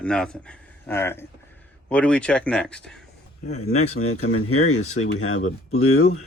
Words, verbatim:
Nothing. All right. What do we check next? All right, next I'm going to come in here. You'll see we have a blue